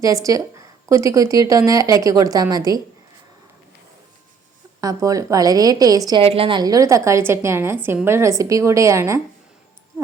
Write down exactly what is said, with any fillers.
Just കുത്തി കുത്തിയിട്ടൊന്ന് ഇളക്കി കൊടുത്താൽ മതി. അപ്പോൾ വളരെ ടേസ്റ്റി ആയിട്ടുള്ള നല്ലൊരു തക്കാളി ചട്നിയാണ്. സിമ്പിൾ റെസിപ്പി കൂടെയാണ്.